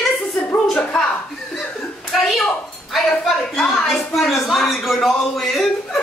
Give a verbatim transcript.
This is a bruise your car. Are you? Are you funny? Car? The spoon is literally going all the way in.